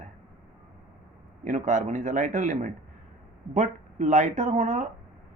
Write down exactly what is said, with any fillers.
You know, carbon is a lighter element, but lighter होना